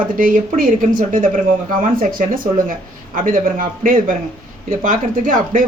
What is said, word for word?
பார்த்துட்டு எப்படி இருக்குன்னு சொல்லிட்டு இதை பாருங்க உங்கள் கமெண்ட் செக்ஷனில் சொல்லுங்கள். அப்படியே இதை பாருங்கள், அப்படியே இது பாருங்கள், இதை பார்க்குறதுக்கு அப்படியே